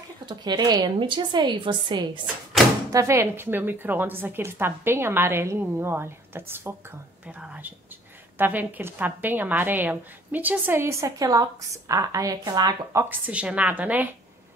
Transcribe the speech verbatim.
O que eu tô querendo? Me diz aí, vocês. Tá vendo que meu micro-ondas aqui, ele tá bem amarelinho? Olha, tá desfocando. Pera lá, gente. Tá vendo que ele tá bem amarelo? Me diz aí se aquela, ox... ah, aquela água oxigenada, né?